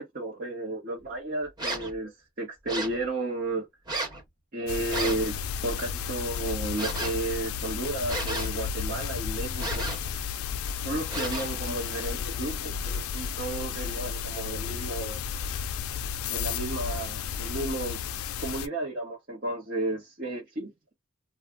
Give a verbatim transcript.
hecho, eh, los mayas pues, se extendieron eh, por casi todo lo que es Honduras, eh, Guatemala y México. Solo que habían como diferentes grupos, pero sí todos eran como del mismo, de la misma, del mismo comunidad, digamos. Entonces, eh, sí,